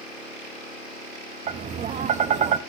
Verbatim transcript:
(no speech)